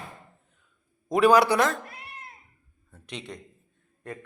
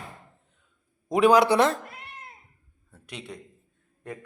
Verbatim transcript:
उडी मारतो ना, ठीक आहे. एक